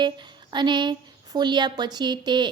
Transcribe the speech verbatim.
અને ફૂલ્યા પછી તે